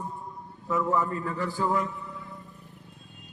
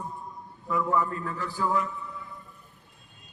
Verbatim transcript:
सर्व आम्ही नगरसेवक